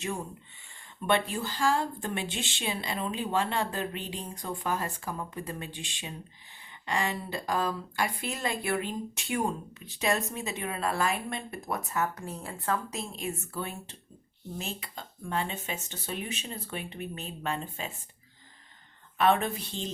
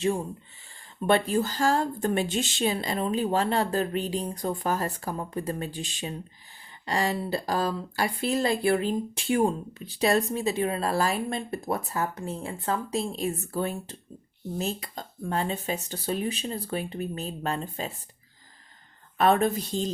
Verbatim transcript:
June. But you have the Magician, and only one other reading so far has come up with the Magician. And um, I feel like you're in tune, which tells me that you're in alignment with what's happening, and something is going to make manifest, a solution is going to be made manifest out of healing.